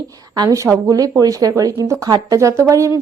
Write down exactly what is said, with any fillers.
আমি সবগুলোই পরিষ্কার করি, কিন্তু খাটটা যতবারই আমি